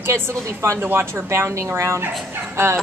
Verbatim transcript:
guess it'll be fun to watch her bounding around. Uh,